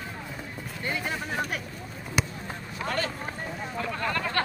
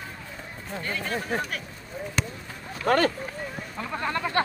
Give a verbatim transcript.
Ini jangan sampai. Mari. Lepas dah, lepas dah.